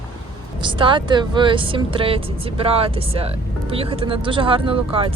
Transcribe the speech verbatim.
Встати в сім тридцять, зібратися, поїхати на дуже гарну локацію.